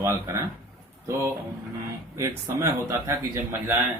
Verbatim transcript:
सवाल करें तो एक समय होता था कि जब महिलाएं